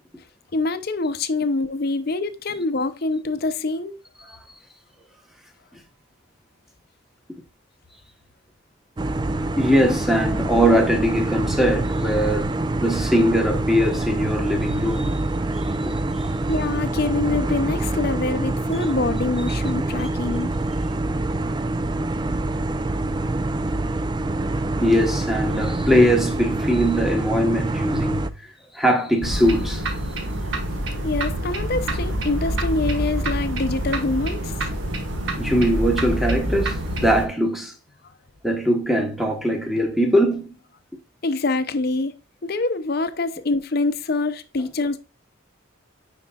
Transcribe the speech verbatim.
Imagine watching a movie where you can walk into the scene. Yes, and or attending a concert where the singer appears in your living room. Yeah, gaming will be next level with full body motion tracking. Yes, and uh, players will feel the environment using haptic suits. Yes, another st- interesting area is like digital humans. You mean virtual characters that looks that look and talk like real people? Exactly. They will work as influencers, teachers,